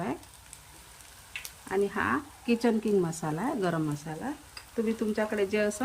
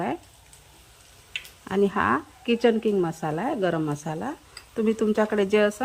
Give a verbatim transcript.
आहे आणि हा किचन किंग मसाला आहे, गरम मसाला. तुम्ही तुमच्याकडे जे असं